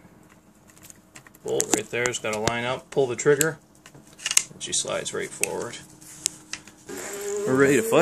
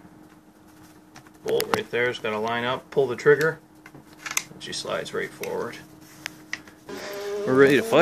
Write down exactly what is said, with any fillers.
Bolt right there has got to line up. Pull the trigger, and she slides right forward. We're ready to fight.